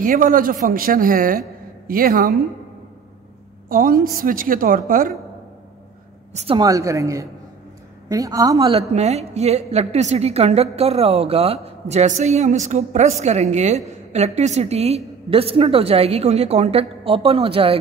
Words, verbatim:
ये वाला जो फंक्शन है ये हम ऑन स्विच के तौर पर इस्तेमाल करेंगे। यानी आम हालत में ये इलेक्ट्रिसिटी कंडक्ट कर रहा होगा, जैसे ही हम इसको प्रेस करेंगे इलेक्ट्रिसिटी डिस्कनेक्ट हो जाएगी क्योंकि कॉन्टैक्ट ओपन हो जाएगा।